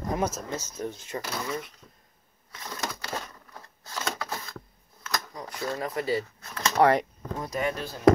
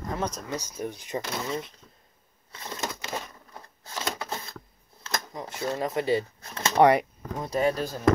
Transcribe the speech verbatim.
I must have missed those truck mirrors. Oh, sure enough I did. Alright, we'll have to add those in.